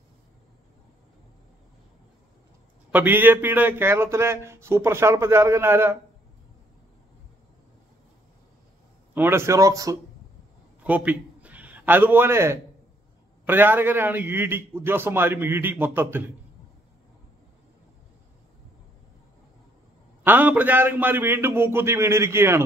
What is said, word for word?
ഇപ്പൊ B J പിയുടെ കേരളത്തിലെ സൂപ്പർ സ്റ്റാർ പ്രചാരകൻ ആരാ? നമ്മുടെ സിറോക്സ് കോപ്പി. അതുപോലെ പ്രചാരകരാണ് ഇ ഡി ഉദ്യോഗസ്ഥന്മാരും ഇ ഡി മൊത്തത്തിൽ. ആ പ്രചാരകന്മാർ വീണ്ടും മൂക്കുത്തി വീണിരിക്കുകയാണ്.